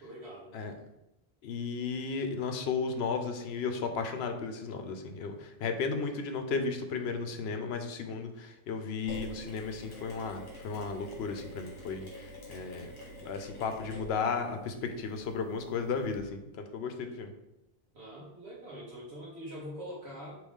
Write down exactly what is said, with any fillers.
Legal. É, e lançou os novos, assim, e eu sou apaixonado por esses novos, assim. Eu me arrependo muito de não ter visto o primeiro no cinema, mas o segundo eu vi no cinema, assim, foi uma, foi uma loucura, assim, pra mim. Foi, é, assim, papo de mudar a perspectiva sobre algumas coisas da vida, assim. Tanto que eu gostei do filme. Ah, legal. Então, então aqui já vou colocar.